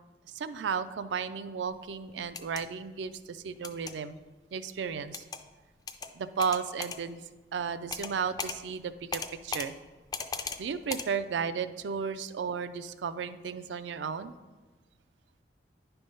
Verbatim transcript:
Somehow, combining walking and riding gives the seat a rhythm. The experience, the pulse, and then uh, the zoom out to see the bigger picture. Do you prefer guided tours or discovering things on your own?